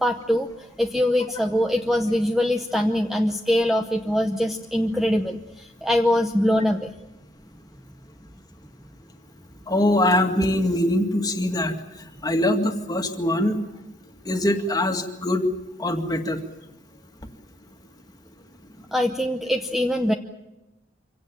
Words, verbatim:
Part two, a few weeks ago, it was visually stunning and the scale of it was just incredible. I was blown away. Oh, I have been meaning to see that. I love the first one. Is it as good or better? I think it's even better.